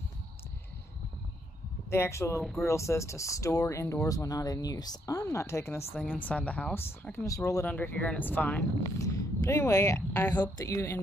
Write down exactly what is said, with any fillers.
The actual grill says to store indoors when not in use. I'm not taking this thing inside the house. I can just roll it under here and it's fine. But anyway, I hope that you enjoy